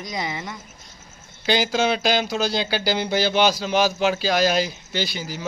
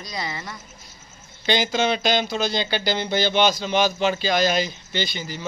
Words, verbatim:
है ना कई तरह में टाइम थोड़ा जिहा कड्ढिया में भैया बास नमाज पढ़ के आया है पेशी दी